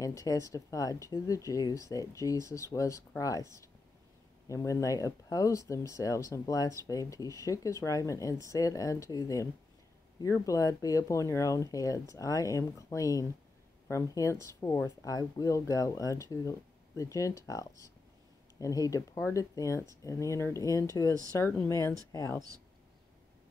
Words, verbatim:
and testified to the Jews that Jesus was Christ. And when they opposed themselves and blasphemed, he shook his raiment and said unto them, Your blood be upon your own heads. I am clean. From henceforth I will go unto the Gentiles. And he departed thence, and entered into a certain man's house,